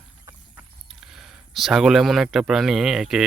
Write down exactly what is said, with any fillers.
ছাগল এমন একটা প্রাণী, একে